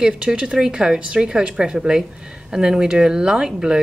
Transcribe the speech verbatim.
give two to three coats, three coats preferably, and then we do a light blue